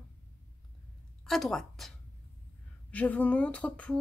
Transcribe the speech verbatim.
à droite. Je vous montre pour